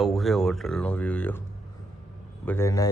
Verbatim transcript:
આવું છે હોટલનો વ્યૂ જો બધા